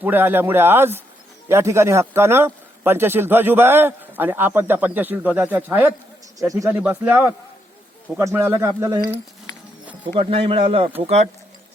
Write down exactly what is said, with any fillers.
पुढे आल्यामुळे आज या ठिकाणी हक्कानं पंचशील ध्वज उभा आहे आणि आपण त्या पंचशील ध्वजाच्या छायेत या ठिकाणी बसले आहोत. फुकट मिळालं का आपल्याला? हे फुकट नाही मिळालं. फुकट